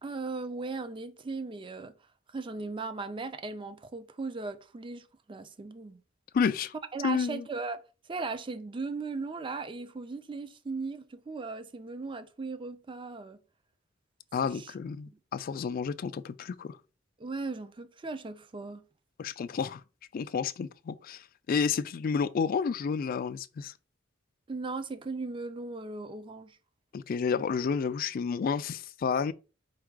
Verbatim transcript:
Heu, ouais, en été, mais heu, après j'en ai marre. Ma mère, elle m'en propose, heu, tous les jours là, c'est bon. Tous les jours, Genre elle tous les jours. achète, heu, tu sais, elle achète deux melons là et il faut vite les finir. Du coup, heu, c'est melons à tous les repas, heu, c'est Ah donc heu, chiant. à force d'en manger, toi, tu en peux plus, quoi? Ouais, j'en peux plus à chaque fois. Ouais, je comprends, je comprends, je comprends et c'est plutôt du melon orange ou jaune, là, en l'espèce? Non, c'est que du melon, heu, orange. OK, j'allais dire le jaune, j'avoue, je suis moins fan.